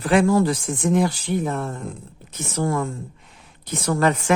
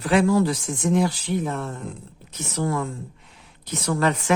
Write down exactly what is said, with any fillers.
vraiment de ces énergies-là qui sont, euh, qui sont malsaines.